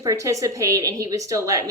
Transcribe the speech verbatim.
participate and he would still let me